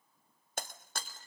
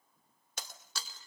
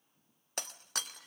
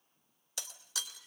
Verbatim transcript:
(no speech)